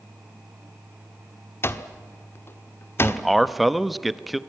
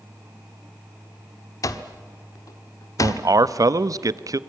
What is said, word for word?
Won't our fellows get killed?